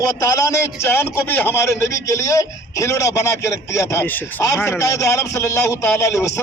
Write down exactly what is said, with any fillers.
वो ताला ने चैन को भी हमारे नबी के लिए खिलौना बना के रख दिया था। आप सरकार आलम सल्लल्लाहु तआला अलैहि वसल्लम